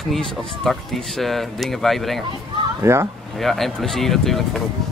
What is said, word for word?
technisch als tactisch uh, dingen bijbrengen. Ja? Ja, en plezier natuurlijk voorop.